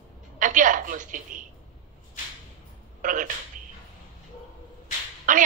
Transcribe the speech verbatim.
आणि ती आत्मस्थिती प्रगट होते. आणि